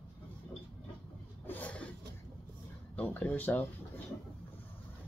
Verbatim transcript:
Don't kill yourself.